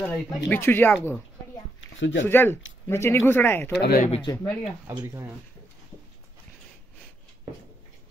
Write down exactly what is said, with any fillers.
बिच्छू जी आपको सुजल सुजल नीचे नहीं घुसना है थोड़ा बढ़िया। अब दिखा यहाँ